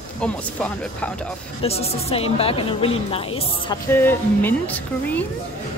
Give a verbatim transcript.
almost four hundred pound off. This is the same bag in a really nice subtle mint green.